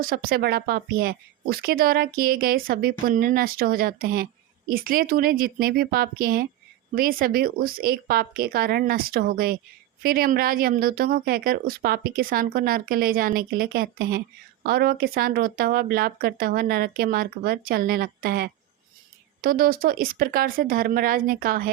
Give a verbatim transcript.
सबसे बड़ा पापी है, उसके द्वारा किए गए सभी पुण्य नष्ट हो जाते हैं। इसलिए तूने जितने भी पाप किए हैं वे सभी उस एक पाप के कारण नष्ट हो गए। फिर यमराज यमदूतों को कहकर उस पापी किसान को नरक ले जाने के लिए कहते हैं और वह किसान रोता हुआ विलाप करता हुआ नरक के मार्ग पर चलने लगता है। तो दोस्तों, इस प्रकार से धर्मराज ने कहा है